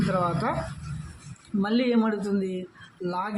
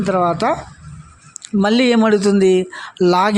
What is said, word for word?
తర్వాత మళ్ళీ ఏమడుగుతుంది, లాగిన్